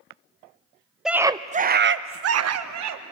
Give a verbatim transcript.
(no speech)